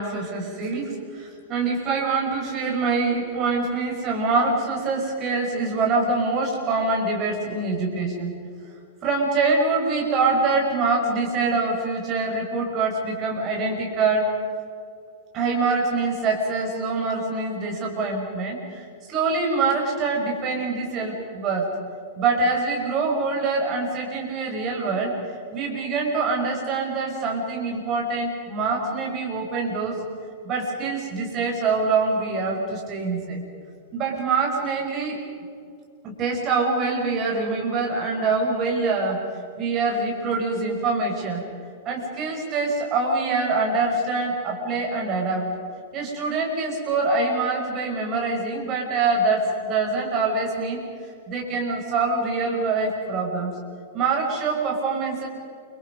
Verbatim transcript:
versus series. And if I want to share my points, means uh, marks versus scales is one of the most common debates in education. From childhood, we thought that marks decide our future. Report cards become identical. High marks means success, low marks means disappointment. Slowly, marks start defining the self-worth. But as we grow older and set into a real world, we begin to understand that something important. Marks may be open doors, but skills decides how long we have to stay inside. But marks mainly test how well we are remember and how well uh, we are reproduce information, and skills test how we are understand, apply and adapt. A student can score high marks by memorizing, but uh, that doesn't always mean they can solve real life problems. Marks show performance